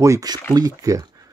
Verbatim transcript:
foi que explica